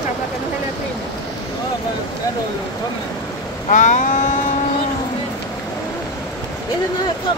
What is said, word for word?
Para que no se le prime. No, pero lo comen. Ah. Ese no se come.